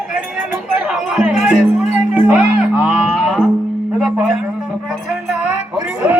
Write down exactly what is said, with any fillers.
हा